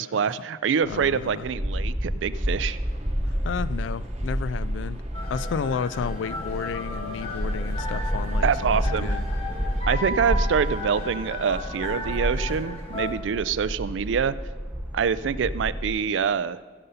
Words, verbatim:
splash. Are you afraid of like any lake, big fish? Uh, no, never have been. I spent a lot of time wakeboarding and kneeboarding and stuff on lakes. That's awesome. I think I've started developing a fear of the ocean, maybe due to social media. I think it might be uh,